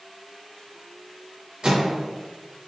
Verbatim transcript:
(no speech)